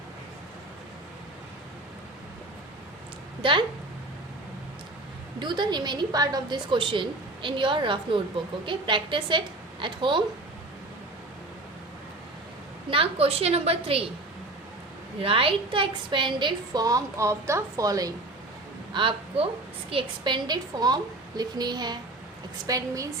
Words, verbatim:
Done? Do the remaining part of this question in your rough notebook. Okay, practice it at home. Now question number three. Write the expanded form of the following. आपको इसकी expanded form लिखनी है. Expand means